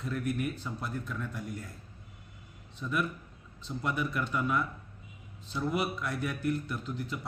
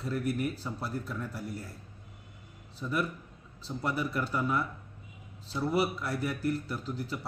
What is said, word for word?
खरेदीने संपादित करण्यात आलेली आहे। सदर संपादन करताना सर्व कायद्यातील तरतुदीचं